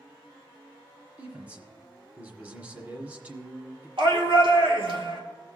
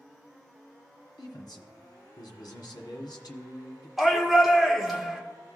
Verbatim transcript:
Evens, whose business it is to... Are you ready?